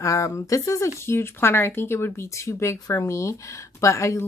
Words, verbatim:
Um, this is a huge planner. I think it would be too big for me, but I